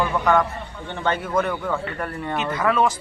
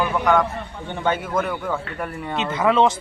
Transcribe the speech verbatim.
খারাপ, ওই জন্য বাইকে করে ওকে হসপিটালে নিয়ে ধারালো